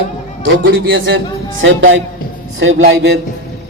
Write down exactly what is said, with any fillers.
Dhupguri পিএসের save live save লাইভের